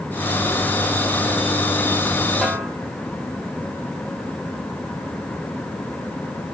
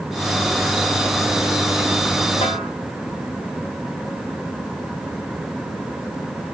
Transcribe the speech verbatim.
(no speech)